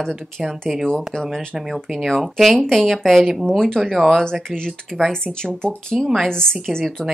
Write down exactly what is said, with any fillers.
do que a anterior, pelo menos na minha opinião. Quem tem a pele muito oleosa, acredito que vai sentir um pouquinho mais esse quesito na